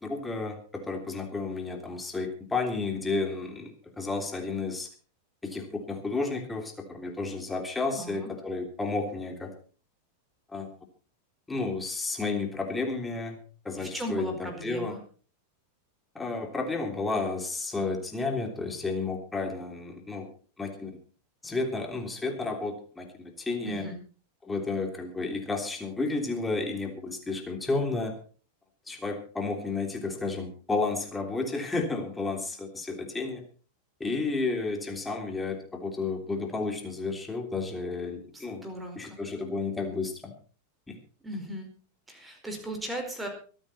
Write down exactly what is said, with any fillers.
друга, который познакомил меня там с своей компанией, где, м, оказался один из таких крупных художников, с которым я тоже заобщался, и Так. который помог мне как а, ну, с моими проблемами, И в сказать, чём что я была не так проблема? делал. А, проблема была с тенями, то есть я не мог правильно, н ну, накинуть цвет на ну, свет на работу, накинуть тени, Мгм. чтобы это как бы и красочно выглядело, и не было слишком темно. Человек помог мне найти, так скажем, баланс в работе, баланс света-тени. И тем самым я эту работу благополучно завершил, даже, ну, Здорово учитывая, как. что это было не так быстро. Мгм. То есть получается